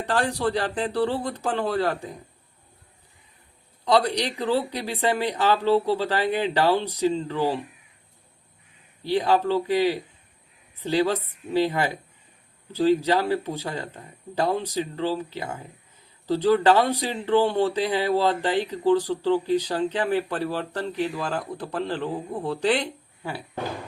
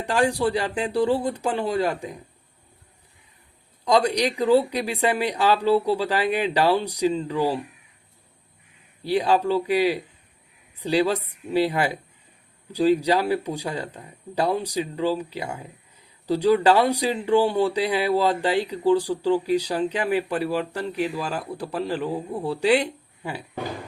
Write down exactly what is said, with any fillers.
पैंतालीस हो जाते हैं तो रोग उत्पन्न हो जाते हैं। अब एक रोग के विषय में आप लोगों को बताएंगे, डाउन सिंड्रोम। ये आप लोग के सिलेबस में है, जो एग्जाम में पूछा जाता है। डाउन सिंड्रोम क्या है? तो जो डाउन सिंड्रोम होते हैं वह दैहिक गुणसूत्रों की संख्या में परिवर्तन के द्वारा उत्पन्न रोग होते हैं।